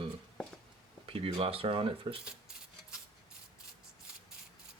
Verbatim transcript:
P B blaster on it first.